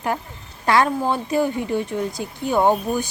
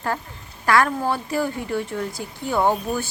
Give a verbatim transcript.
তার মধ্যেও ভিডিও চলছে, কি অবস্থা।